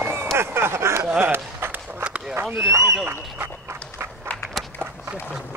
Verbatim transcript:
Så här. Handen är